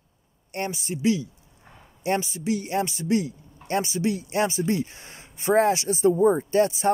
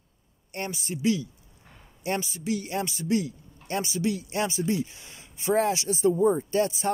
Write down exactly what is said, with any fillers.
M C B, M C B, M C B, M C B, M C B. Fresh is the word. That's how